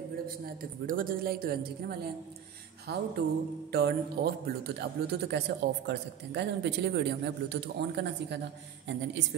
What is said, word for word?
Video पसंद आए तो वीडियो को जल्दी लाइक। तो गाइस सीखने वाले हैं how to turn off Bluetooth. आप ब्लूटूथ कैसे ऑफ कर सकते हैं। गाइस हम पिछले वीडियो में ब्लूटूथ ऑन करना सीखा था एंड देन इस